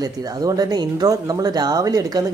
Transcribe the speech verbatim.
എത്തിയത്. അതുകൊണ്ട് തന്നെ ഇൻട്രോ നമ്മൾ രാവിലെ എടുക്കാന്ന്